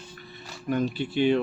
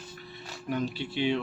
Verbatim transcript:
ng Kiki